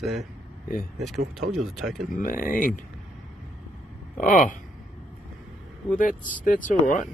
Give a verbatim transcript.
there. Yeah. That's cool. Told you it was a token. Man. Oh. Well, that's, that's alright.